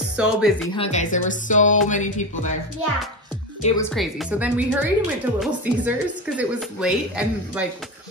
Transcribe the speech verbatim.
So busy, huh guys? There were so many people there. Yeah. It was crazy. So then we hurried and went to Little Caesars because it was late and like